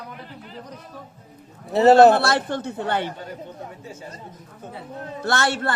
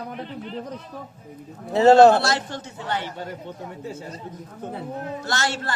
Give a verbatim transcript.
live চলতেছে live live